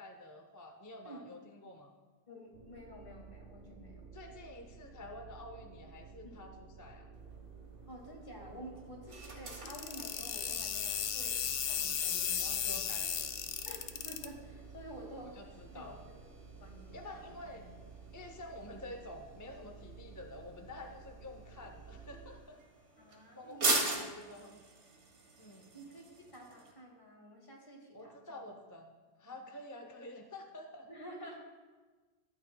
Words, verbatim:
的话，你有吗？有听过吗？嗯，没有没有没有，完全没有。最近一次台湾的奥运，你还是他出赛啊？哦，真假？我我自己在奥运的时候，我都还没有对网球感兴趣，所以我都我就知道了。要不然因为因为像我们这种没有什么体力的人，我们大概就是用看的。嗯，你可以去打打看啊，我们下次一起打。我知道我知道，好，可以啊可以。